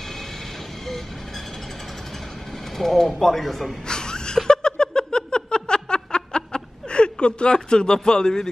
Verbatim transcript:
Oh, pali ga sam. Ko traktor da pali, vidi.